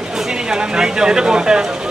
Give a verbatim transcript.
ਤੁਸੀਂ ਨਹੀਂ ਜਾਣਾ, ਨਹੀਂ ਜਾਓ।